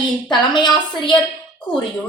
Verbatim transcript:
தலைமை ஆசிரியர் கூறியுள்ளார்.